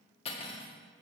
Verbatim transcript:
(no speech)